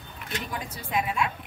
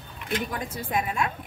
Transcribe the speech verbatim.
ఇది కూడా చూసారు కదా